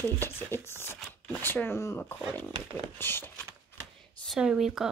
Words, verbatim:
because it's maximum recording reached. So we've got